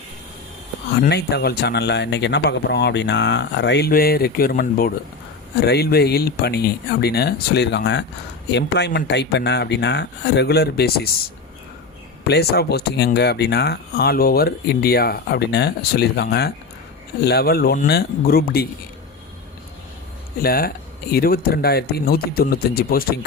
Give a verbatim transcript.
அன்னை தகவல் சேனலில் இன்றைக்கி என்ன பார்க்க போகிறோம் அப்படின்னா, ரயில்வே ரெக்யூர்மெண்ட் போர்டு ரயில்வேயில் பணி அப்படின்னு சொல்லியிருக்காங்க. எம்ப்ளாய்மெண்ட் டைப் என்ன அப்படின்னா regular basis. Place of posting எங்கே அப்படின்னா ஆல் ஓவர் இந்தியா அப்படின்னு சொல்லியிருக்காங்க. லெவல் ஒன்று குரூப் டி இல்லை இருபத்தி ரெண்டாயிரத்தி நூற்றி தொண்ணூத்தஞ்சு போஸ்டிங்